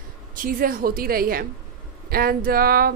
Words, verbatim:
चीज़ें होती रही हैं. And uh,